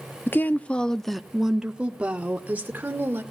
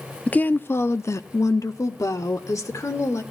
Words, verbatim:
Again followed that wonderful bow as the Colonel let